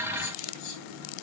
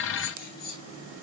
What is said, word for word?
(no speech)